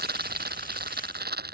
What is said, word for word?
(no speech)